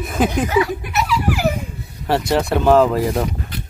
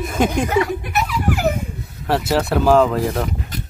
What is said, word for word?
अच्छा शर्मा भाई तो